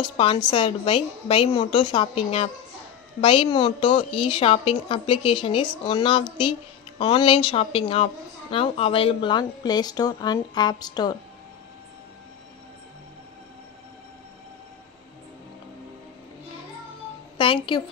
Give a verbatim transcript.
Sponsored by Buymoto shopping app. Buymoto e-shopping application is one of the online shopping app now available on Play Store and App Store. Thank you.